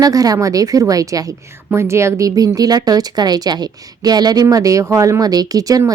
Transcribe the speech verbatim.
घरामध्ये फिरवायचे आहे, म्हणजे अगदी भिंतीला टच करायचे आहे. गॅलरीमध्ये, हॉलमध्ये, किचनमध्ये